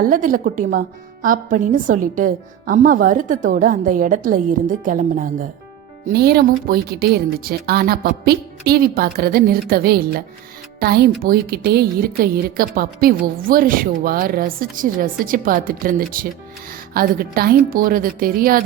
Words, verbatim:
நல்லதில்லை குட்டிமா அப்படின்னு சொல்லிட்டு அம்மா வருத்தத்தோட அந்த இடத்துல இருந்து கிளம்புனாங்க. நேரமும் போய்கிட்டே இருந்துச்சு. ஆனா பப்பி டிவி பார்க்கறத நிறுத்தவே இல்லை. டைம் போய்கிட்டே இருக்க இருக்க பப்பி ஒவ்வொரு ஷோவா ரசிச்சு ரசிச்சு பார்த்துட்டு இருந்துச்சு. அதுக்கு டைம் போறது தெரியாது.